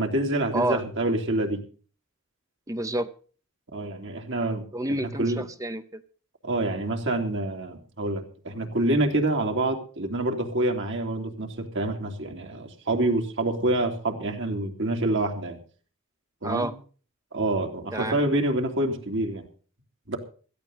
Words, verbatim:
لما تنزل هتنزل اه عشان تقابل الشله دي. بالظبط. اه يعني احنا مكونين احنا من كام كل شخص يعني وكده. اه يعني مثلا آه، هقول لك احنا كلنا كده على بعض، لان انا برضه اخويا معايا برضه في نفس الكلام، احنا س- يعني اصحابي واصحاب اخويا اصحاب، يعني احنا ال- كلنا شله واحده يعني. تمام. اه اه الفرق تمام. بيني وبين اخويا مش كبير يعني.